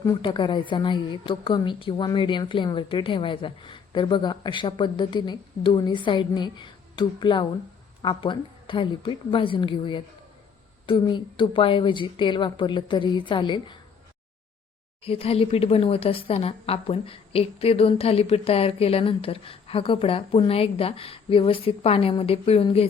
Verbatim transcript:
मोठा करायचा नाही, तो कमी किंवा मीडियम फ्लेमवरती ठेवायचा. तर बघा अशा पद्धतीने दोन्ही साईडने तूप लावून आपण थालीपीठ भाजून घेऊयात. तुम्ही तुपाऐवजी तेल वापरलं तरीही चालेल. हे थालीपीठ बनवत असताना आपण एक ते दोन थालीपीठ तयार केल्यानंतर हा कपडा पुन्हा एकदा व्यवस्थित पाण्यामध्ये पिळून घ्यायचा.